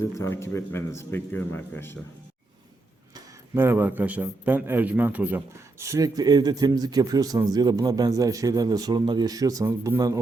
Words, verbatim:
takip etmenizi bekliyorum arkadaşlar. Merhaba arkadaşlar, ben Ercüment Hocam. Sürekli evde temizlik yapıyorsanız ya da buna benzer şeylerle sorunlar yaşıyorsanız bunların